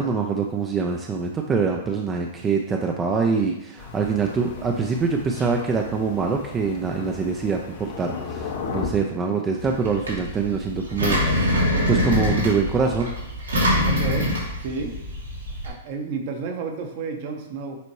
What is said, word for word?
no me acuerdo cómo se llama en ese momento, pero era un personaje que te atrapaba y al final tú, al principio yo pensaba que era como malo, que en la, en la serie se iba a comportar, no sé, de forma grotesca, pero al final terminó siendo como, pues como de buen corazón. Sí, mi personaje favorito fue Jon Snow.